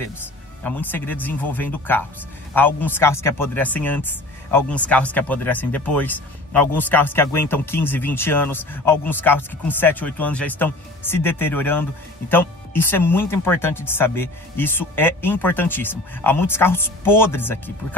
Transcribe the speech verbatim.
segredos. Há muitos segredos envolvendo carros. Há alguns carros que apodrecem antes, alguns carros que apodrecem depois, alguns carros que aguentam quinze, vinte anos, alguns carros que com sete, oito anos já estão se deteriorando. Então, isso é muito importante de saber, isso é importantíssimo. Há muitos carros podres aqui, por